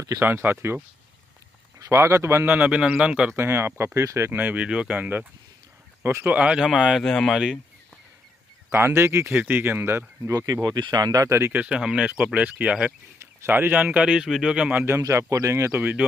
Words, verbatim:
किसान साथियों, स्वागत वंदन अभिनंदन करते हैं आपका फिर से एक नई वीडियो के अंदर। दोस्तों, आज हम आए थे हमारी कांदे की खेती के अंदर, जो कि बहुत ही शानदार तरीके से हमने इसको प्लेस किया है। सारी जानकारी इस वीडियो के माध्यम से आपको देंगे, तो वीडियो